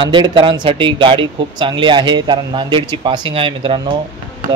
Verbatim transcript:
नांदेडकरांसाठी गाडी खूप चांगली आहे, कारण नांदेडची पासिंग आहे मित्रांनो.